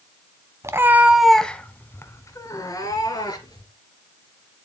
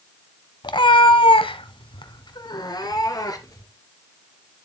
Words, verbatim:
(no speech)